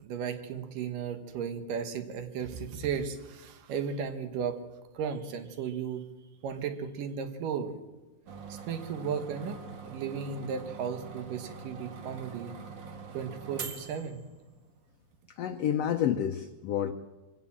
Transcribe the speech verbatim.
the vacuum cleaner throwing passive aggressive shades every time you drop crumbs, and so you wanted to clean the floor. This make you work, and you know, living in that house would basically be comedy twenty-four into seven. And imagine this, what